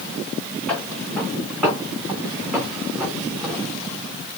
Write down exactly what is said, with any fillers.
(no speech)